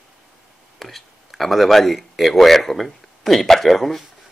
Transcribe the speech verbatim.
άμα δεν βάλει εγώ έρχομαι, δεν υπάρχει έρχομαι.